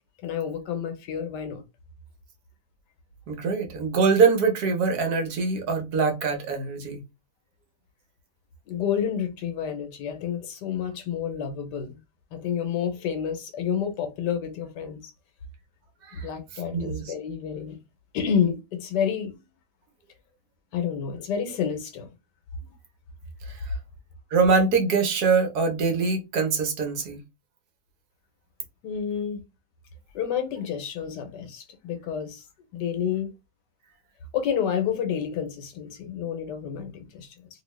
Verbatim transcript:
Can I overcome my fear? Why not? Great. Golden retriever energy or black cat energy? Golden retriever energy. I think it's so much more lovable. I think you're more famous, you're more popular with your friends. Black cat is Yes. very, very, it's very, I don't know, it's very sinister. Romantic gesture or daily consistency? Hmm. Romantic gestures are best because daily. Okay, no, I'll go for daily consistency. No need of romantic gestures.